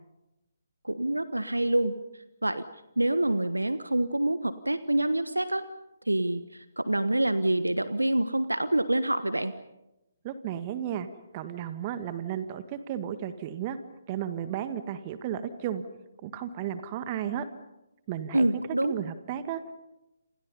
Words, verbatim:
Cũng rất là hay luôn. Vậy nếu mà người bán không có muốn hợp tác với nhóm giám sát á, thì cộng đồng nên làm gì để động viên mà không tạo áp lực lên họ vậy bạn? Lúc này á nha, cộng đồng á, là mình nên tổ chức cái buổi trò chuyện á, để mà người bán người ta hiểu cái lợi ích chung, cũng không phải làm khó ai hết. Mình hãy khuyến Ừm, khích cái người đúng. hợp tác á,